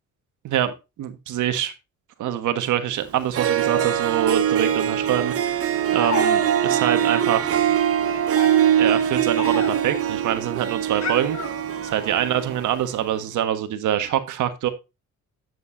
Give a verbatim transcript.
Ja, hm, sehe ich also, würde ich wirklich alles, was du gesagt hast, so direkt unterschreiben. Ähm, ist halt einfach er erfüllt seine Rolle perfekt. Ich meine, es sind halt nur zwei Folgen. Ist halt die Einleitung in alles, aber es ist einfach so dieser Schockfaktor